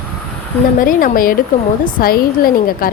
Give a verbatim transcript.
இந்த மாதிரி நம்ம எடுக்கும் போது சைடில் நீங்கள் கரெக்ட்